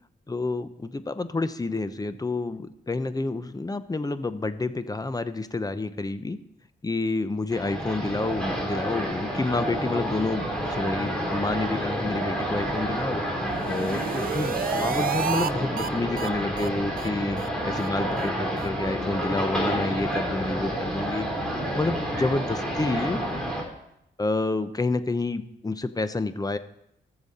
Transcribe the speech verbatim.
तो उसके पापा थोड़े सीधे से हैं, तो कहीं न कहीं उसने ना अपने मतलब ब बर्थडे पे कहा, हमारी रिश्तेदारी है करीबी, कि मुझे आईफ़ोन दिलाओ दिलाओ कि माँ-बेटी मतलब दोनों खुश रहेंगी। अब माँ ने भी कहा कि मेरी बेटी को आईफ़ोन दिलाओ और वो अपने पापा के साथ मतलब बहुत बदतमीज़ी करने लग गए वो कि ऐसे बाल पकड़-पकड़ के आईफ़ोन दिलाओ वरना मैं ये कर दूँगी, वो कर दूँगी। मतलब ज़बरदस्ती अ, कहीं न कहीं उनसे पैसा निकलवाया।